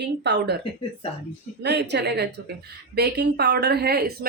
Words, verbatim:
Baking powder sorry नहीं चलेगा, चुके बेकिंग पाउडर है इसमें।